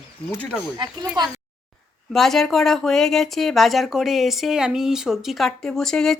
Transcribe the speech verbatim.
মুচিটা কই এক কিলো। বাজার করা হয়ে গেছে, বাজার করে এসে আমি সবজি কাটতে বসে গেছি।